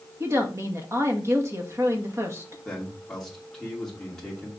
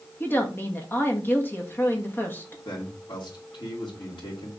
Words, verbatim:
You don't mean that I am guilty of throwing the first... Then, whilst tea was being taken,